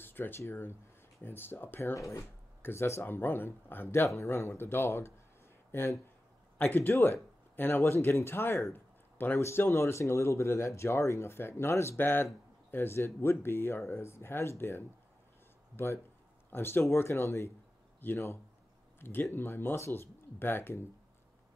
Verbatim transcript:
stretchier and, and st apparently, because that's I'm running. I'm definitely running with the dog. And I could do it, and I wasn't getting tired, but I was still noticing a little bit of that jarring effect. Not as bad as it would be or as it has been, but I'm still working on the, you know, getting my muscles back in